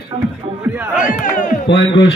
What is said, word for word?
Point goes